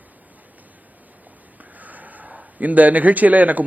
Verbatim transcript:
இந்த நிகழ்ச்சியில எனக்கு